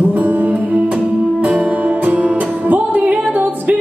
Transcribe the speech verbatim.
What the end of